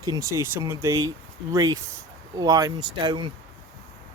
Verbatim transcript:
You can see some of the reef limestone